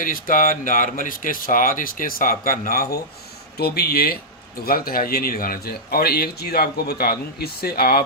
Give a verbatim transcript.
अगर इसका नॉर्मल इसके साथ इसके हिसाब का ना हो तो भी ये गलत है, ये नहीं लगाना चाहिए। और एक चीज़ आपको बता दूं, इससे आप